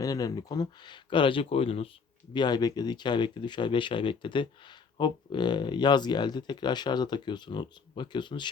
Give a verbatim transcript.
En önemli konu garaja koydunuz. Bir ay bekledi, iki ay bekledi, üç ay, beş ay bekledi. Hop yaz geldi, tekrar şarja takıyorsunuz. Bakıyorsunuz